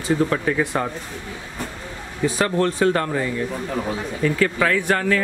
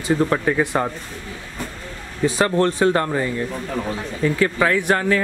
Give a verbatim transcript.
इसी दुपट्टे के साथ ये सब होलसेल दाम रहेंगे। इनके प्राइस जानने हैं